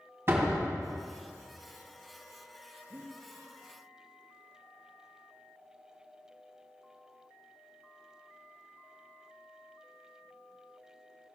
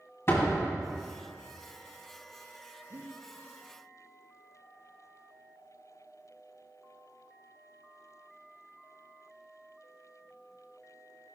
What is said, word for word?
(no speech)